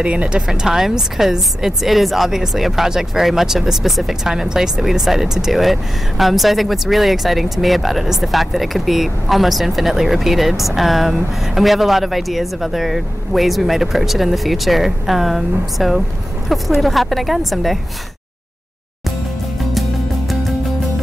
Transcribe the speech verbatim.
at different times, because it's it is obviously a project very much of the specific time and place that we decided to do it. Um, so I think what's really exciting to me about it is the fact that it could be almost infinitely repeated, um, and we have a lot of ideas of other ways we might approach it in the future. Um, so hopefully it'll happen again someday.